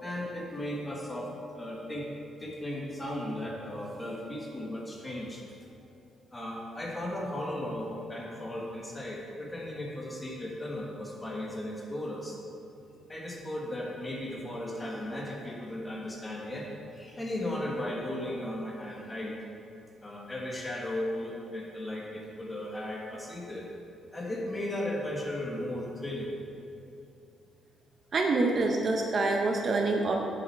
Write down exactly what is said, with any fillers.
and it made a soft uh, tick, tickling sound that uh, felt peaceful but strange. Uh, I found a hollow log and crawled inside, pretending it was a secret tunnel for spies and explorers. I whispered that maybe the forest had a magic we couldn't understand yet, and he nodded while holding uh, my hand tight. Uh, every shadow looked it like it could uh, hide a secret, and it made our adventure more thrilling. I noticed the sky was turning out